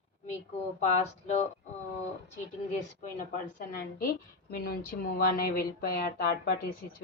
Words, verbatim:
మీకు పాస్ట్లో cheating చేసిపోయిన person అండి మీ నుంచి మూవ్ ఆన్ అయి వెళ్ళిపోయారు. Third party situation